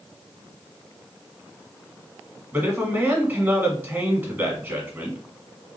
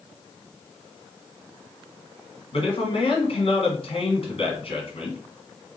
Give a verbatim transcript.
But if a man cannot obtain to that judgment,